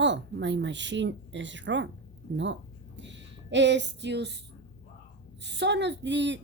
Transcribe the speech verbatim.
oh, my machine is wrong. No. Es just son of the